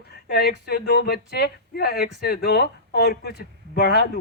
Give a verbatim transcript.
या एक से दो बच्चे या एक से दो और कुछ बढ़ा दूँ?